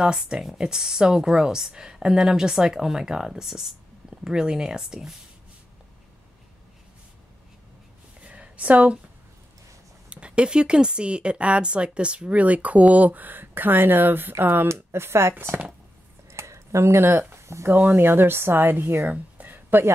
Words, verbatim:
disgusting. It's so gross. And then I'm just like, oh my God, this is really nasty. So if you can see, it adds like this really cool kind of um, effect. I'm going to go on the other side here. But yeah,